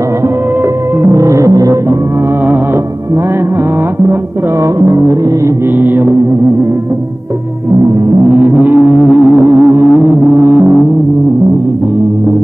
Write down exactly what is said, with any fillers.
นายหาครองครองเรียม